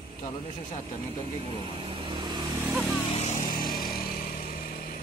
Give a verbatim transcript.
Calonnya saya sadar ngedongke kula.